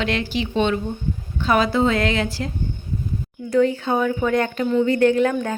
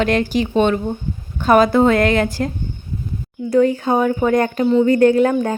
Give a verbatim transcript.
পরে আর কী করব, খাওয়া তো হয়ে গেছে। দই খাওয়ার পরে একটা মুভি দেখলাম।